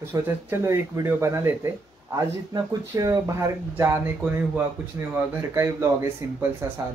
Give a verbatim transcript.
तो सोचा चलो एक वीडियो बना लेते। आज इतना कुछ बाहर जाने को नहीं हुआ, कुछ नहीं हुआ, घर का ही व्लॉग है, सिंपल सा सादा।